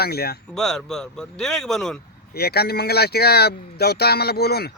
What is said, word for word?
चांगल्या बर बर बर देऊया की बनवून एखादी मंगलाष्टिका दवता आम्हाला बोलून